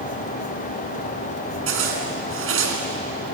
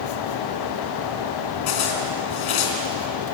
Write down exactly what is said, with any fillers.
(no speech)